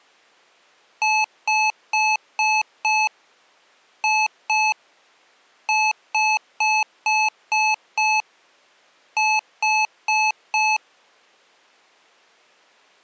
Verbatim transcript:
(no speech)